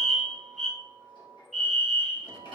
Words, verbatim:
(no speech)